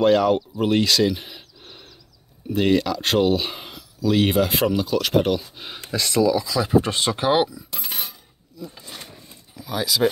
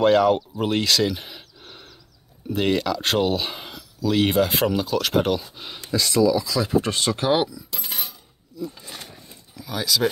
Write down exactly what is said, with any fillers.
way out releasing the actual lever from the clutch pedal. This is the little clip I've just took out. Light's a bit